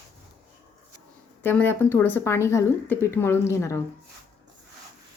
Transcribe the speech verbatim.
त्यामध्ये आपण थोडंसं पाणी घालून ते पीठ मळून घेणार आहोत.